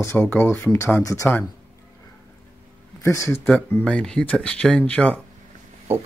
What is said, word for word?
also go from time to time. This is the main heat exchanger up